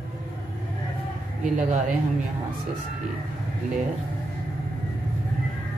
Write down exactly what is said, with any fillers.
ये लगा रहे हैं हम यहाँ से इसकी लेयर।